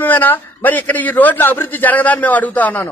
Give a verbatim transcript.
మరి ఇక్కడ ఈ రోడ్ల అభివృద్ధి జరగదని మేము అడుగుతా ఉన్నాను.